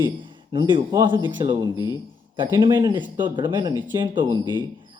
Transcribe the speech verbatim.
నుండి ఉపవాస దీక్షలో ఉంది, కఠినమైన నిష్ఠతో దృఢమైన నిశ్చయంతో ఉంది,